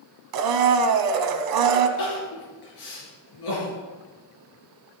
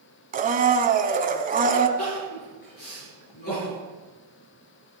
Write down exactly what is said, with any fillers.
No.